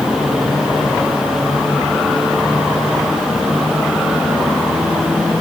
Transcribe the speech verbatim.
(no speech)